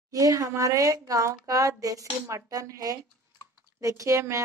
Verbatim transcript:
ये हमारे गांव का देसी मटन है। देखिए मैं